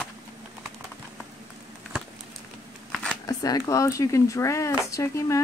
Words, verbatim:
A Santa Claus you can dress. Check him out.